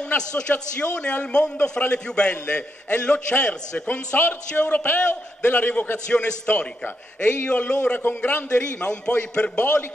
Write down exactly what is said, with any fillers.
un'associazione al mondo fra le più belle, è l'O C E R S, Consorzio Europeo della Rievocazione Storica. E io allora, con grande rima un po' iperbolica,